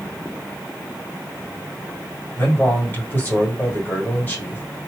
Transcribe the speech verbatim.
Then Vong took the sword by the girdle and sheath,